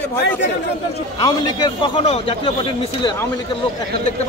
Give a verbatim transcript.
আওয়ামী লীগের কখনো জাতীয় পার্টির মিছিলে আওয়ামী লীগের লোক একটা দেখতে